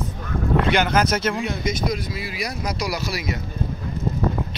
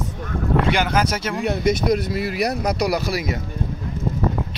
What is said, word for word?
Yurgani qancha aka bu? Yurgani besh to'rt yuz ming yurgan, matolar qilingan.